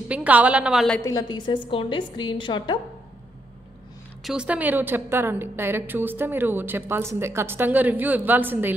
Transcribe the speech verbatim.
Shipping కావాలన్న వాళ్ళైతే ఇలా తీసేసుకోండి స్క్రీన్ షాట్. చూస్తే మీరు చెప్తారండి, డైరెక్ట్ చూస్తే మీరు చెప్పాల్సిందే, ఖచ్చితంగా రివ్యూ ఇవ్వాల్సిందే.